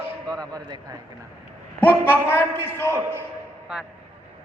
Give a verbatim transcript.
बुद्ध भगवान की सोच